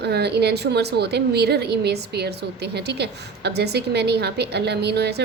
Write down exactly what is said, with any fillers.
इनैंशियोमर्स वो होते हैं मिरर इमेज पेयर्स होते हैं, ठीक है। अब जैसे कि मैंने यहाँ पे अल अमीनो एसिड